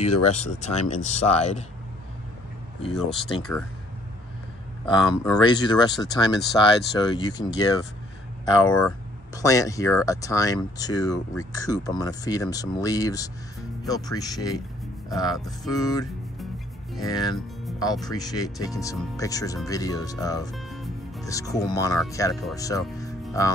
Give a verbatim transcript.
do the rest of the time inside. You little stinker. Um, it'll raise you the rest of the time inside, so you can give our plant here a time to recoup. I'm going to feed him some leaves. He'll appreciate uh, the food, and I'll appreciate taking some pictures and videos of this cool monarch caterpillar. So